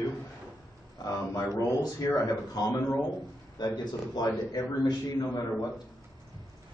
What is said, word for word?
Um, my roles here, I have a common role that gets applied to every machine no matter what